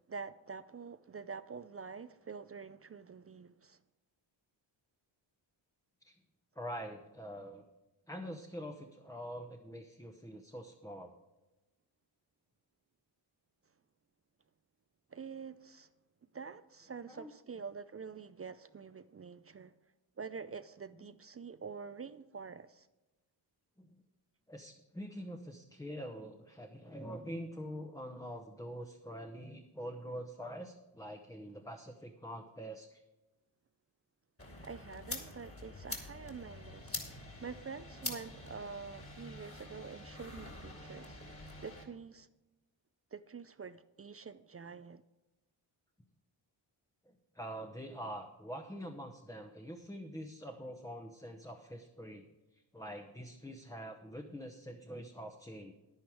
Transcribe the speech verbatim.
that dapple, the dappled light filtering through the leaves. Right. Uh, and the scale of it all, it makes you feel so small. It's that sense of scale that really gets me with nature, whether it's the deep sea or rainforest. Speaking of scale, have you ever been to one of those really old growth forests, like in the Pacific Northwest? I haven't, but it's a high on my list. My friends went a few years ago and showed me pictures. The trees, the trees were ancient giant. Uh, they are walking amongst them. You feel this uh, profound sense of history, like these trees have witnessed centuries of change.